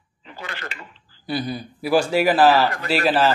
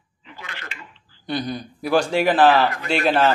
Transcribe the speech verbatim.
Because they're gonna they're gonna